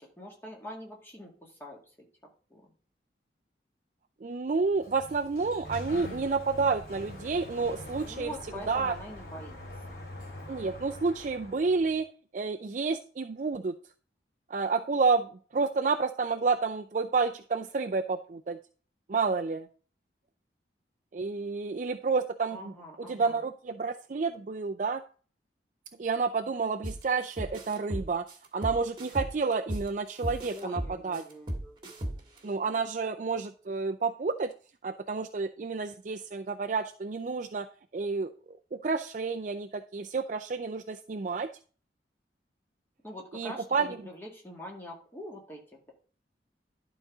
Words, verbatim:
Так может, они они вообще не кусаются, эти акулы? Ну, в основном они не нападают на людей, но случаи Вот, поэтому всегда она и не боится. Нет, ну случаи были, э, есть и будут. А, акула просто-напросто могла там твой пальчик там с рыбой попутать, мало ли. И или просто там Ага, у тебя ага. на руке браслет был, да, и она подумала: блестящая это рыба. Она, может, не хотела именно на человека нападать. Ой-ой-ой-ой-ой. Ну, она же может, э, попутать, а, потому что именно здесь говорят, что не нужно, э, украшения никакие, все украшения нужно снимать. Ну вот как И раз, чтобы не купальник привлечь внимание акул вот этих.